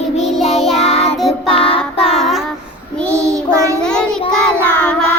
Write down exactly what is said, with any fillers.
விளையாது பாப்பா, நீ கொஞ்சம் நிக்கலாமா?